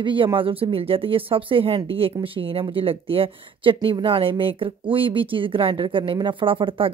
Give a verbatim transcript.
भी ये अमेज़न से मिल जाए तो ये सबसे हैंडी एक मशीन है मुझे लगती है चटनी बनाने में, कोई भी चीज़ ग्राइंडर करने में ना फटाफट